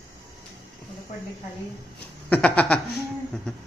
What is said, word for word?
पडले खाली